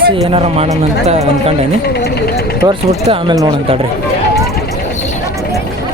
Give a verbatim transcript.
ಏನಾರ ಮಾಡೋಣ ಅಂತ ಅಂದ್ಕೊಂಡೇನಿ. ತೋರಿಸ್ಬಿಟ್ಟು ಆಮೇಲೆ ನೋಡೋಣ ತಡ್ರಿ.